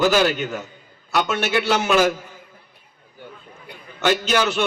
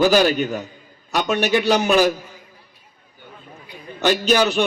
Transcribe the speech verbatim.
વધારે કીધા આપણને કેટલા મળે? અગિયારસો